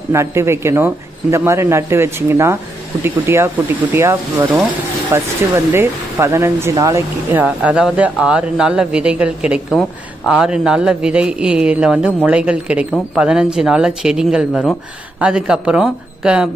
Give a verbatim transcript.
நட்டு வைக்கணும். இந்த மாதிரி நட்டு வச்சிங்கன்னா குட்டி குட்டியாக குட்டி குட்டியாக வரும். ஃபஸ்ட்டு வந்து பதினஞ்சு நாளைக்கு, அதாவது ஆறு நாளில் விதைகள் கிடைக்கும். ஆறு நாளில் விதையில் வந்து முளைகள் கிடைக்கும். பதினஞ்சு நாளில் செடிகள் வரும். அதுக்கப்புறம் க